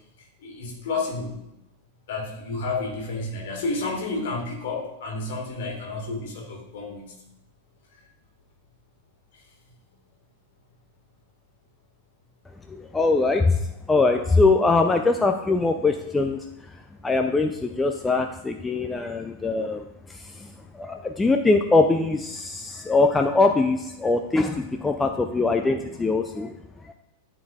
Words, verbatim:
It's plausible that you have a difference in idea. So it's something you can pick up and it's something that you can also be sort of born with. All right, all right. So um, I just have a few more questions. I am going to just ask again. And uh, uh, do you think hobbies or can hobbies or tastes become part of your identity also?